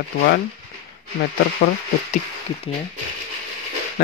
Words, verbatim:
satuan meter per detik gitu ya.